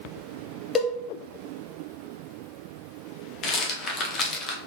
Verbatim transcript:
(no speech)